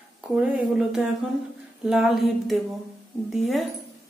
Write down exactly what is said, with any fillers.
করে এগুলোতে এখন লাল হিট দেব, দিয়ে